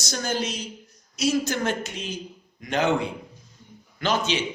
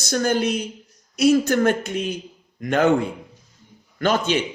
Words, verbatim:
personally, intimately know Him. Not yet.